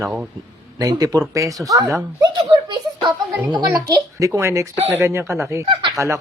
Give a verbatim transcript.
Ako, ninety-four pesos lang. ninety-four pesos, Papa? Ganito kalaki? Hindi ko nga in-expect na ganyan kalaki. Akala